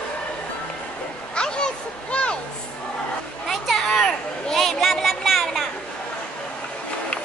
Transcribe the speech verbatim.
I have a surprise. Later. Yeah, blah blah blah blah.